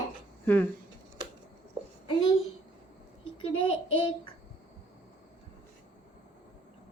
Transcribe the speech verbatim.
आणि इकडे एक